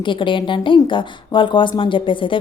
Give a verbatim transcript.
ఇంక ఇక్కడ ఏంటంటే ఇంకా వాళ్ళ కోసం అని చెప్పేసి అయితే